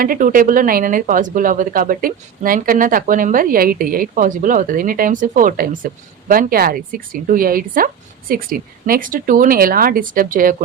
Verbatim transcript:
అంటే టూ టేబుల్లో నైన్ అనేది పాసిబుల్ అవ్వదు కాబట్టి నైన్ కన్నా తక్కువ నెంబర్ ఎయిట్ ఎయిట్ పాసిబుల్ అవుతుంది. ఎన్ని times? Four times. One carry sixteen, two eights sixteen. Next టూని ఎలా డిస్టర్బ్ చేయకుండా